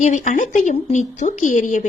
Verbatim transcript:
இவை அனைத்தையும் நீ தூக்கி எறிய வேண்டும்.